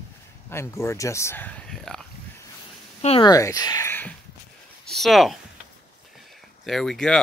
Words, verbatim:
I'm gorgeous. Yeah. All right. So, there we go.